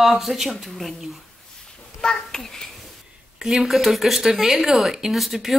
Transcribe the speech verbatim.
Ах, зачем ты уронил? Климка только что бегала и наступила